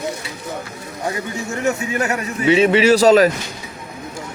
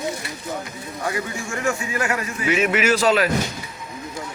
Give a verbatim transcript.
Video চলে।